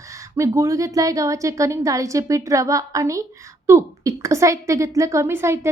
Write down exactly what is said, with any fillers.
मी गूळ घेतला आहे, गव्हाचे कणिक, डाळीचे पीठ, रवा आणि तूप इतकं साहित्य घेतलं. कमी साहित्यात